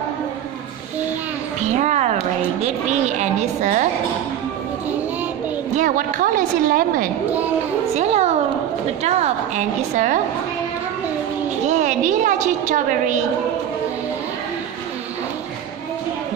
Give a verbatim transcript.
Pear. Very good, B. And it's a? It's a lemon. Yeah, what color is it? Lemon? Yellow. Yellow. Good job. And it's a? Strawberry. Yeah, do you like strawberry?